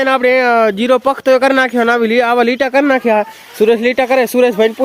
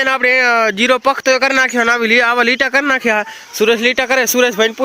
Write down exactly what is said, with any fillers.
આપણે જીરો પખ તો કરી નાખ્યો ને આવી આવા લીટા કરી નાખ્યા. સુરેશ લીટા કરે, સુરેશભાઈ